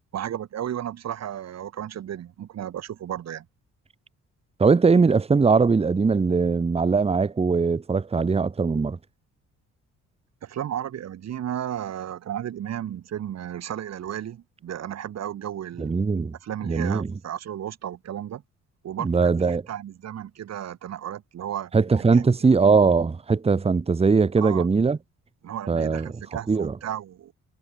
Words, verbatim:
وعجبك قوي، وانا بصراحه هو كمان شدني، ممكن ابقى اشوفه برضه يعني. طب انت ايه من الافلام العربي القديمه اللي معلقه معاك واتفرجت عليها اكتر من مره؟ افلام عربي قديمه، كان عادل امام فيلم رساله الى الوالي. ب- انا بحب قوي الجو جميل. الافلام اللي هي جميل. في العصور الوسطى والكلام ده. وبرضه ده كان في ده حته عن الزمن كده، تنقلات اللي هو حته كان فانتسي، اه حته فانتازيه كده اه جميله. ان هو لما يدخل في كهف فخطيره. وبتاع،